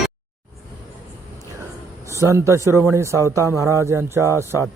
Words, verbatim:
संत शिरोमणी सावता महाराज यांच्या सात